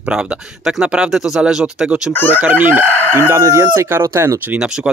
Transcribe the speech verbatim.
prawda? Tak naprawdę to zależy od tego, czym kurę karmimy. Im damy więcej karotenu, czyli na przykład